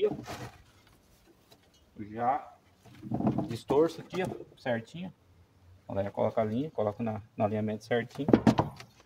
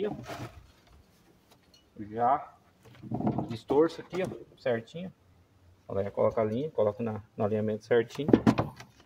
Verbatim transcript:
Já distorço aqui, ó, certinho. Ela já coloca a linha, coloca na, no alinhamento certinho.